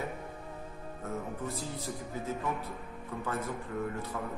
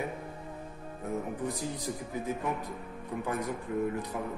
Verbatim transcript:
Euh, on peut aussi s'occuper des plantes, comme par exemple le, le, tra